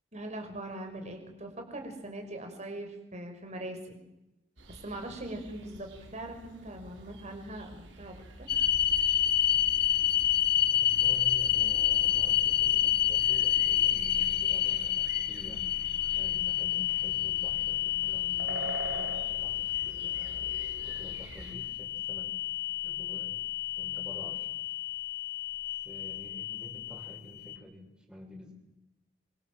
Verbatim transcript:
ايه الاخبار؟ عامل ايه؟ كنت بفكر السنه دي اصيف في في مراسي، بس ما اعرفش هي فين بالظبط. تعرف انت معلومات عنها او رحتها قبل كده؟ والله انا ما اعرفش المكان بالظبط برضه، بس تقريبا الناس بيقولوا عليها سيوة. يعني المكان هناك حلو، البحر مثلا لو قطعت في كتر البحر دي شايف السمك اللي جواه وانت بره على الشط. بس يعني مين اللي اقترح عليك الفكرة دي؟ اشمعنى دي بالذات؟